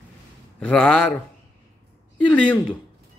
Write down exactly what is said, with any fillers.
raro e lindo.